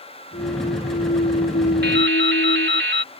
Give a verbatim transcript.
(no speech)